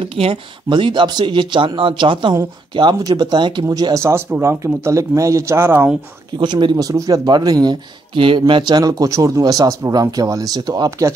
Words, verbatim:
की हैं। मज़ीद आपसे ये जानना चाहता हूँ कि आप मुझे बताएं कि मुझे एहसास प्रोग्राम के मुतालिक मैं ये चाह रहा हूँ कि कुछ मेरी मसरूफियत बढ़ रही हैं कि मैं चैनल को छोड़ दूँ एहसास प्रोग्राम के हवाले से, तो आप क्या